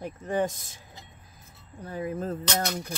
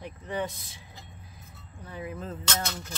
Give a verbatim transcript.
like this, and I remove them because